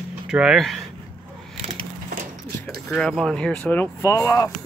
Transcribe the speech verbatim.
dryer. Just gotta grab on here so I don't fall off.